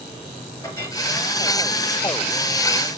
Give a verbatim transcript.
(no speech)